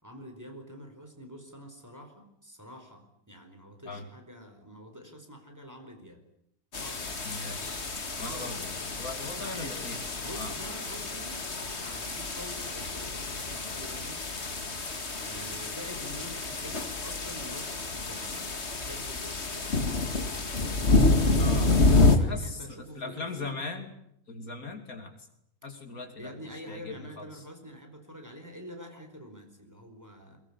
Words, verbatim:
عمرو دياب وتامر حسني. بص انا الصراحه الصراحه يعني ما بطيقش اه حاجه، ما بطيقش اسمع حاجه لعمرو دياب. وانا برضه بس بص انا من الاثنين. بص اه تامر حسني حسيته آه، فكره ان انا احب اصلا الوقت يعني احب اه بس احب حاسس اشوفه في في الافلام افلام. زمان زمان كان احسن. حاسه دلوقتي يا لا ابني مش اي حاجه بيعجبني بيعملها تامر خالص. حسني انا احب اتفرج عليها، الا بقى الحاجات الرومانسي اللي هو